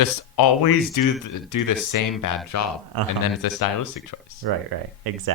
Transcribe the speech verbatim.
just always do the, do the same bad job, uh-huh. and then it's a stylistic choice. Right, right, exactly.